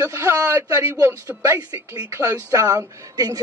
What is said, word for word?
I've heard that he wants to basically close down the internet.